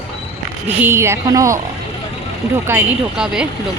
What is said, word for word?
ভিড় এখনও ঢোকায়নি, ঢোকাবে লোক।